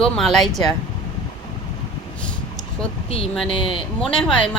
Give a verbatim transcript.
তো মালাই চা সত্যি মানে মনে হয়